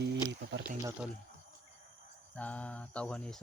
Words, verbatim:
Ipaparating daw tol na tauhan ni